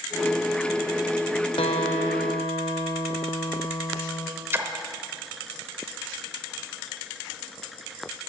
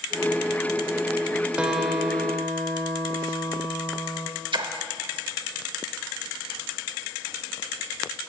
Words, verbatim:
(no speech)